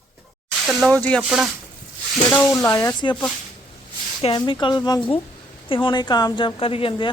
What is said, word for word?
ਤੇ ਲਓ ਜੀ ਆਪਣਾ ਜਿਹੜਾ ਉਹ ਲਾਇਆ ਸੀ ਆਪਾਂ ਕੈਮੀਕਲ ਵਾਂਗੂ ਤੇ ਹੁਣ ਇਹ ਕਾਮਯਾਬ ਕਰੀ ਜਾਂਦੇ ਆ।